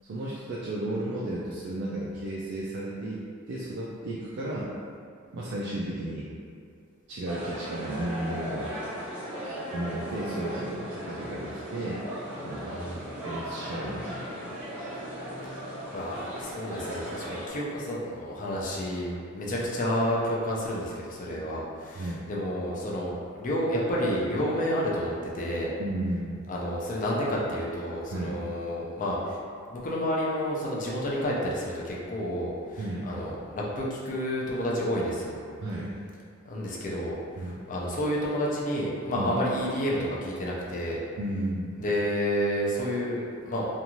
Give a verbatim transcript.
その人たちをロールモデルとする中で形成されていって育っていくから、まあ、最終的に違う価値観が生まれて、それが出てきて、成立しちゃう。あ、そうですね。確かに清子さんのお話めちゃくちゃ共感するんですけど、それは、うん、でもその両やっぱり両面あると思ってて、うん、あのそれなんでかっていうと、その、うん、まあ僕の周りのその地元に帰ったりすると結構、うん、あのラップ聞く友達多いんですよ、うん、なんですけど、うん、あのそういう友達に、まあ、あまり イーディーエム とか聞いてなくて、うん、でそういうまあ